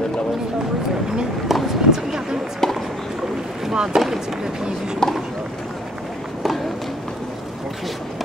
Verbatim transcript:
里面这么大个，哇，这个这个便宜。